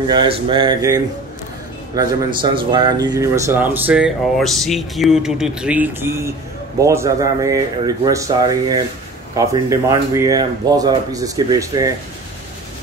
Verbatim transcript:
Guys मैं again राजामन sons via new universal arm से और C Q to to three की बहुत ज़्यादा हमें रिक्वेस्ट आ रही हैं, काफ़ी डिमांड भी है, हम बहुत ज़्यादा पीसेस के बेचते हैं।